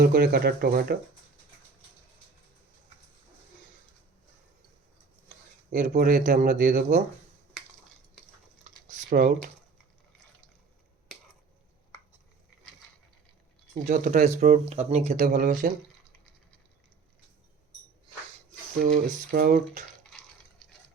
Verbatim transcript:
করে কাটা টমেটো, এরপরে এতে আমরা দিয়ে দেবো স্প্রাউট, যতটা স্প্রাউট আপনি খেতে ভালোবাসেন। তো স্প্রাউট